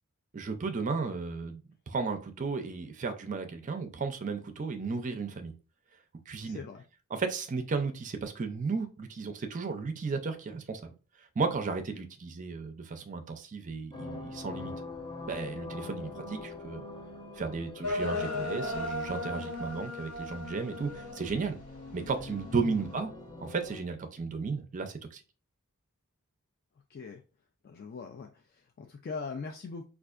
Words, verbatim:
Je peux demain, heu, prendre un couteau et faire du mal à quelqu'un ou prendre ce même couteau et nourrir une famille ou C'est cuisiner. vrai. En fait, ce n'est qu'un outil, c'est parce que nous l'utilisons, c'est toujours l'utilisateur qui est responsable. Moi, quand j'ai arrêté de l'utiliser, heu, de façon intensive et et sans limite, beh, le téléphone, il est pratique, je peux faire des trucs, j'ai un G P S, je j'interagis avec ma banque, avec les gens que j'aime et tout, c'est génial. Mais quand il me domine pas, en fait, c'est génial. Quand il me domine, là, c'est toxique. OK, bah, je vois, ouais. En tout cas, merci beau